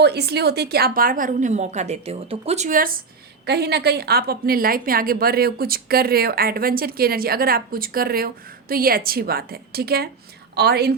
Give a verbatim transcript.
वो इसलिए होती है कि आप बार बार उन्हें मौका देते हो। तो कुछ व्यूअर्स कहीं ना कहीं आप अपने लाइफ में आगे बढ़ रहे हो, कुछ कर रहे हो, एडवेंचर की एनर्जी, अगर आप कुछ कर रहे हो तो ये अच्छी बात है, ठीक है। और इन